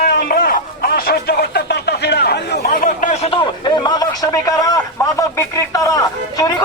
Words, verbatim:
আমরা আর সহ্য করতে পারতেছি না। মাদক নয় শুধু, এই মাদক সেবিকারা, মাদক বিক্রেতারা চুরি